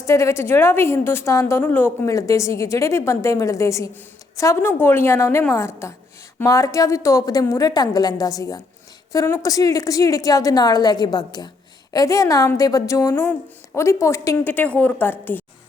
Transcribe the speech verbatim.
ਰਸਤੇ ਦੇ ਵਿੱਚ ਜਿਹੜਾ ਵੀ ਹਿੰਦੁਸਤਾਨ ਦਾ ਉਹਨੂੰ ਲੋਕ ਮਿਲਦੇ ਸੀਗੇ, ਜਿਹੜੇ ਵੀ ਬੰਦੇ ਮਿਲਦੇ ਸੀ, ਸਭ ਨੂੰ ਗੋਲੀਆਂ ਨਾਲ ਉਹਨੇ ਮਾਰਤਾ। ਮਾਰ ਕੇ ਉਹਦੀ ਤੋਪ ਦੇ ਮੂਹਰੇ ਟੰਗ ਲੈਂਦਾ ਸੀਗਾ। ਫਿਰ ਉਹਨੂੰ ਘਸੀੜ ਘਸੀੜ ਕੇ ਆਪਦੇ ਨਾਲ ਲੈ ਕੇ ਵਗ ਗਿਆ। ਇਹਦੇ ਇਨਾਮ ਦੇ ਵਜੋਂ ਉਹਨੂੰ ਉਹਦੀ ਪੋਸਟਿੰਗ ਕਿਤੇ ਹੋਰ ਕਰਤੀ।